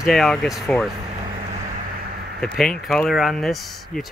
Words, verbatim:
Tuesday, August fourth. The paint color on this utility